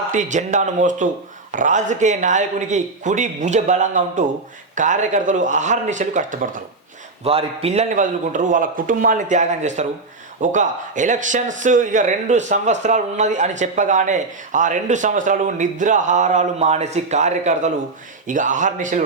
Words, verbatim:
Party జెండాను మోస్తూ రాజకీయ నాయకునికి కుడి భుజ బలంగా ఉంటూ కార్యకర్తలు అహర్నిశలు కష్టపడతారు. వారి పిల్లల్ని వదులుకుంటారు, వాళ్ళ కుటుంబాన్ని త్యాగం చేస్తారు. ఒక ఎలక్షన్స్ ఇక రెండు సంవత్సరాలు ఉన్నది అని చెప్పగానే ఆ రెండు సంవత్సరాలు నిద్రాహారాలు మానేసి కార్యకర్తలు ఇక అహర్నిశలు